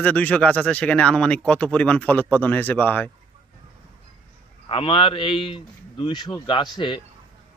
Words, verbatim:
যে দুইশো গাছ আছে সেখানে আনুমানিক কত পরিমাণ ফল উৎপাদন হয়েছে বা হয়? আমার এই দুইশো গাছে